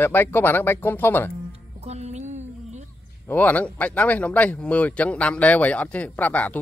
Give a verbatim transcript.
bay có bản năng bay com thom à con mình ủa nó bay đám ấy nằm đây mười chân đam đeo vậy ăn chứ prap à